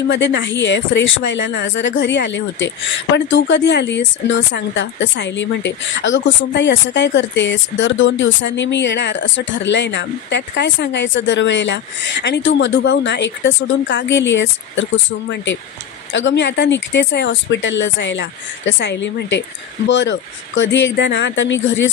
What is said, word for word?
मध्ये नाहीये, फ्रेश व्हायला ना जरा घरी आले होते. पण तू कधी आलीस न सांगता? तर सायली म्हणते, अगं कुसुमताई असं काय करतेस, दर दोन दिवसांनी मी येणार असं ठरलंय ना, त्यात काय सांगायचं दरवेळेला. आणि तू मधुभाऊ ना एकटं सोडून का गेलीयस? तर कुसुम म्हणते, अगं मी आता निघतेच आहे हॉस्पिटलला जायला. तर सायली म्हणते, बरं कधी एकदा ना आता मी घरी